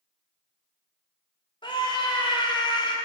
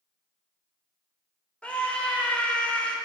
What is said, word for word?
(no speech)